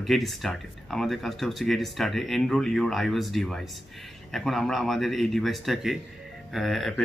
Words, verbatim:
Get started. আমাদের কাজটা হচ্ছে get started, enrol your iOS device. এখন আমরা আমাদের এই ডিভাইসটাকে